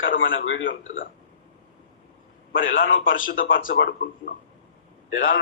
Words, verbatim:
కరమైన వీడియోలు కదా. మరి ఎలా నువ్వు పరిశుద్ధపరచబడుకుంటున్నావు? ఎలా